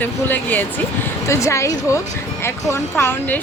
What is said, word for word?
ভুলে গিয়েছি। তো যাই হোক, এখন ফাউন্ডেশন